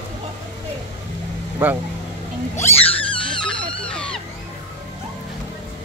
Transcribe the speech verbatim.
Vâng.